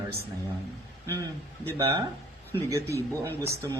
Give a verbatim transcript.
na yon. Mm, 'di ba? Negatibo ang gusto mo.